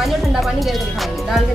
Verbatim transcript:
पानी और ठंडा पानी गैस दिखाएंगे डाल के